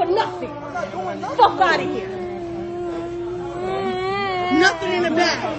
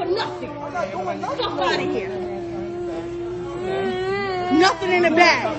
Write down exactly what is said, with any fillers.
Nothing. Fuck out of here. Nothing in the bag.